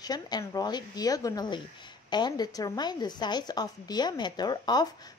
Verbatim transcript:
section and roll it diagonally, and determine the size of diameter of